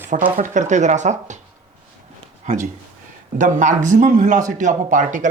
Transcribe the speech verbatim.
फटाफट करते जरा सा। हाँ जी, the maximum velocity of a particle